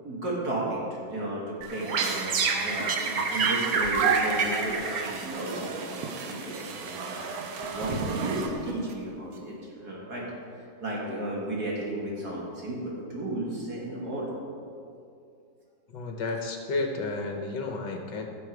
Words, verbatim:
Good topic, you know, to take on, uh, in this way, you can make a discussion about uh, what it is teaching you about it, uh, right? Like uh, we are dealing with some simple tools and all. Oh, that's great. And you know, I get